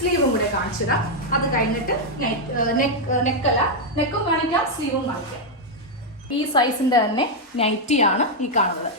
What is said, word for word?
സ്ലീവും കൂടെ കാണിച്ചു തരാം. അത് കഴിഞ്ഞിട്ട് നെക്ക് നെക്കല്ല നെക്കും കാണിക്കാം, സ്ലീവും കാണിക്കാം. ഈ സൈസിന്റെ തന്നെ നൈറ്റിയാണ് ഈ കാണുന്നത്.